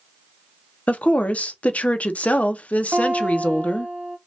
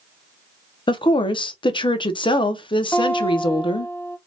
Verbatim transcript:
Of course, the church itself is centuries older.